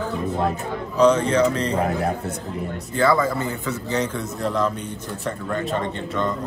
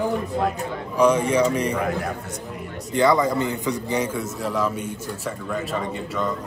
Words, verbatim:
Uh, yeah, I mean, yeah, I like, I mean, physical game because it allowed me to attack the rack, try to get draw,